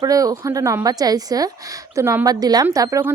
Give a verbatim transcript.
তারপরে ওখানটা নম্বর চাইছে, তো নম্বর দিলাম। তারপরে ওখান